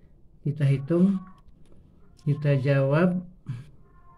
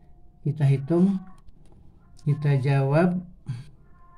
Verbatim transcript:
Kita hitung, kita jawab